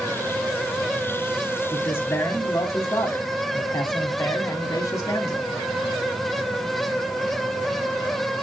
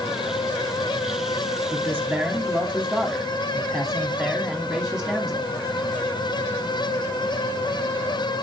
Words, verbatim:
With this baron dwelt his daughter, a passing fair and gracious damsel.